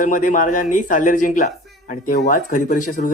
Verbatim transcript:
मध्ये महाराजांनी साल्हेर जिंकला आणि तेव्हाच खरी परीक्षा सुरू